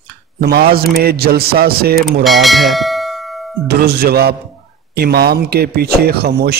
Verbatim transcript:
नमाज में जलसा से मुराद है। दुरुस्त जवाब, इमाम के पीछे खामोशी